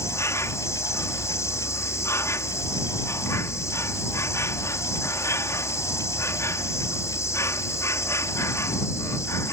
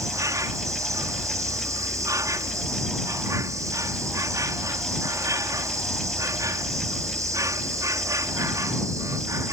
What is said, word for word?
(no speech)